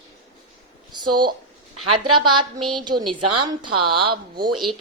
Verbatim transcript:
सो हैदराबाद में जो निज़ाम था वो एक